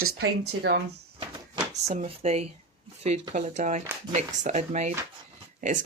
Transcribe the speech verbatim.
just painted on some of the food colour dye mix that I'd made. It's